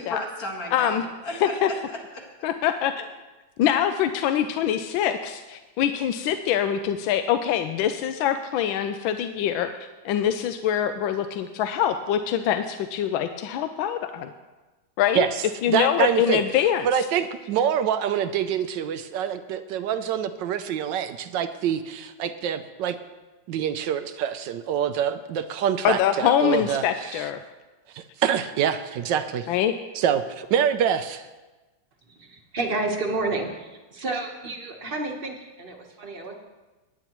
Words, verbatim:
That's on my um, Now for twenty twenty-six, we can sit there and we can say, okay, this is our plan for the year, and this is where we're looking for help. Which events would you like to help out on? Right? Yes. If you know it in advance. But I think more what I'm going to dig into is uh, like the, the ones on the peripheral edge, like the like the like the insurance person or the the contractor or the home or inspector. The... yeah, exactly. Right. So, Mary Beth. Hey guys, good morning. So you had me thinking, and it was funny. I went